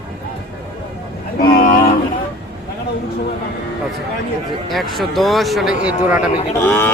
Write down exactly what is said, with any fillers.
একশো দশ হলে এই জোড়াটা বিক্রি করবে।